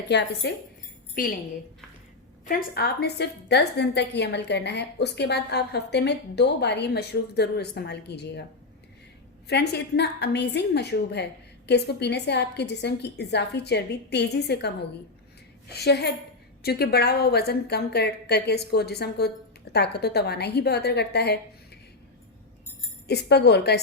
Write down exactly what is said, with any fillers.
कि आप इसे पी लेंगे। फ्रेंड्स, आपने सिर्फ दस दिन तक ये अमल करना है। उसके बाद आप हफ्ते में दो बार ये मशरूब ज़रूर इस्तेमाल कीजिएगा। फ्रेंड्स, ये इतना अमेजिंग मशरूब है कि इसको पीने से आपके जिस्म की इजाफी चर्बी तेज़ी से कम होगी। शहद चूँकि बढ़ा हुआ वज़न कम कर करके इसको जिस्म को ताकत और तवानाई ही बेहतर करता है। इसपगोल का